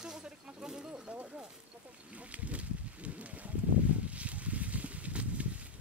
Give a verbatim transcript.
Itu usah dimasukkan dulu, bawa aja.